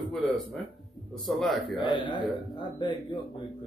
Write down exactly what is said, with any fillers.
with us, man. Salakia. Hey, I, I, I back you up real quick.